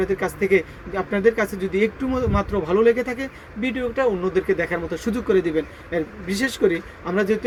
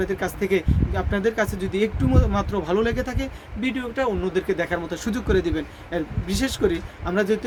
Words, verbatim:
আপনাদের কাছ থেকে আপনাদের কাছে যদি একটু মাত্র ভালো লেগে থাকে ভিডিওটা অন্যদেরকে দেখার মতো সুযোগ করে দিবেন। বিশেষ করে আমরা যেহেতু